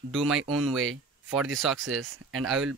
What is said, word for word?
do my own way for the success, and I will